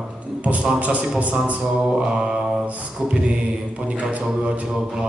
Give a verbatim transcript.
poslanci, časti poslancov a skupiny podnikateľov, obyvateľov bola